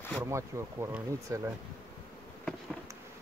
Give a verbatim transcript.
formațiuni, coronițele.